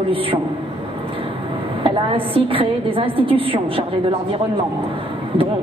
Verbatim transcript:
Elle a ainsi créé des institutions chargées de l'environnement, dont